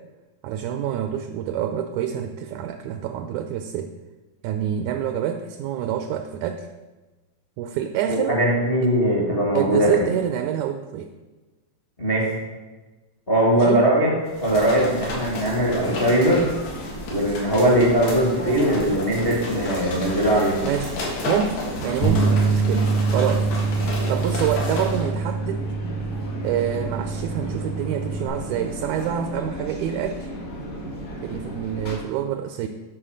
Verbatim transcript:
علشان هما ما يقعدوش وتبقى وجبات كويسه نتفق على اكلها طبعا دلوقتي، بس يعني نعمل وجبات بحيث ان هما ما يضيعوش وقت في الاكل، وفي الاخر الحاجات دي تبقى موجودة الديزرت هي اللي دايما. نعملها اوبن بوفيه. ماشي. هو ماشي. ولا رأيك ولا رأيك إن إحنا نعمل أبيتايزر وإن هو اللي يبقى فيه وإن أنت تنزل عليه. ماشي ممكن، يعني ممكن مفيش مشكله خلاص. طب بص، هو ده برضه هيتحدد آه مع الشيف، هنشوف الدنيا هتمشي معاه ازاي، بس انا عايز اعرف اهم حاجه ايه الاكل اللي في ال- في الوجبه الرئيسيه.